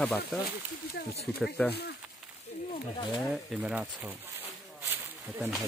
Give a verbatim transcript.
Bata sudah dah, eh, emerald so, kita